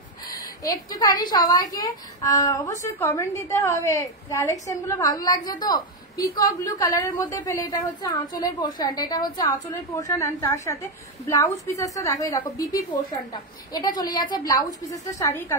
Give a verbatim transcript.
একটুখানি সবাইকে অবশ্যই কমেন্ট দিতে হবে কালেকশন গুলো ভালো লাগছে তো। পিকক ব্লু কালারের মধ্যে পেলে এটা হচ্ছে আঁচলের পোর্শনটা, এটা হচ্ছে আঁচলের পোর্শন আর তার সাথে ব্লাউজ পিসেসটা দেখো, দেখো বিপি পোর্শনটা, এটা চলে যাচ্ছে ব্লাউজ পিসেসটা শাড়ির